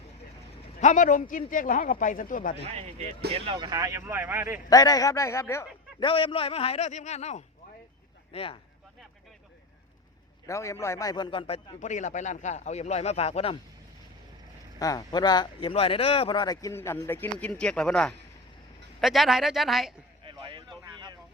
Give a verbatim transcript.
ถ้ามาดมกินเจ๊กแล้วเขาก็ไปซะตัวบัดนี้เห็นเราก็หาเอ็มร้อยมาดิได้ได้ครับได้ครับเดี๋ยวเดี๋ยวเอ็มร้อยมาหายเด้อทีมงานเนาะเนี่ยเดี๋ยวเอ็มร้อยไม่เพิ่นก่อนไปพอดีเราไปร้านค้าเอาเอ็มร้อยมาฝากเพิ่นนำอ่าเพิ่นว่าเอ็มร้อยเด้อเพิ่นว่าได้กินกันได้กินกินเจ๊กแล้วเพิ่นว่าได้จานให้ได้จานให้